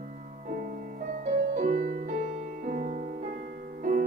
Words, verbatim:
(no speech)